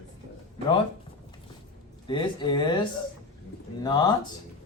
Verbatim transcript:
Note, this is not